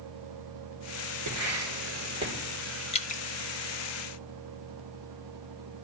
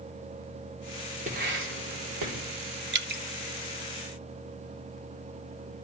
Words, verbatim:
(no speech)